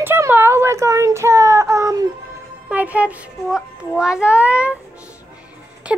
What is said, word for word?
Tomorrow we're going to um my Pep's brother.